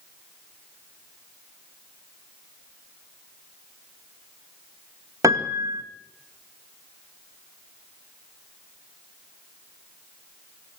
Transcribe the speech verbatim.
(no speech)